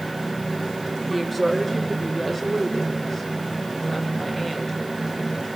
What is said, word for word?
He exhorted him to be resolute in this. Left my aunt.